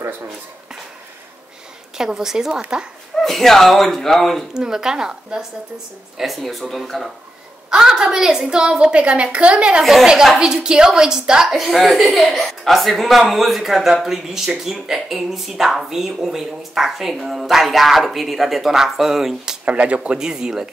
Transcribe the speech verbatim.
Próxima música. Quer com vocês lá, tá? Aonde? Lá onde? No meu canal. Das atenções. É sim, eu sou o dono do canal. Ah, tá, beleza. Então eu vou pegar minha câmera, vou pegar o vídeo que eu vou editar. É. A segunda música da playlist aqui é M C Davi, o verão está chegando, tá ligado? Pereira detona funk. Na verdade é o Codizilla.